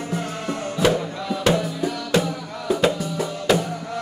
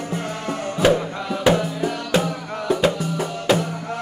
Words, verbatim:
(no speech)